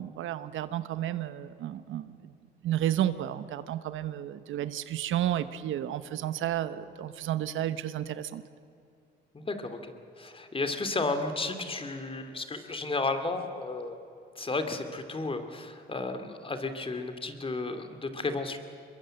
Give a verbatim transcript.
voilà, en gardant quand même, heu, un un une raison, quoi, en gardant quand même, heu, de la discussion et puis, heu, en faisant ça, heu, en faisant de ça une chose intéressante. D'accord, OK. Et est-ce que c'est un outil que tu parce que généralement, heu, c'est vrai que c'est plutôt, heu, hem, avec une optique de de prévention.